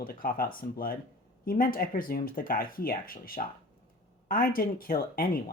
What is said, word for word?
to cough out some blood. He meant, I presumed, the guy he actually shot. I didn't kill anyone.